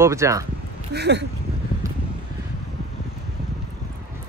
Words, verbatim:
我不讲。